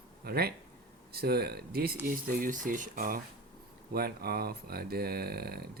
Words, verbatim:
Alright, so this is the usage of one of uh, the